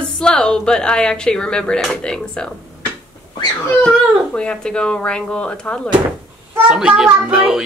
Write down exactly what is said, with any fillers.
was slow, but I actually remembered everything, so. We have to go wrangle a toddler. Somebody give Mo